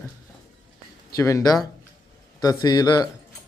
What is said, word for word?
Chavinda, ਤਹਿਸੀਲ